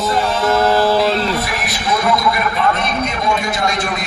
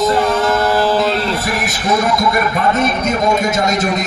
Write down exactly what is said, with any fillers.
বাদিক দিয়ে বলকে চালিয়ে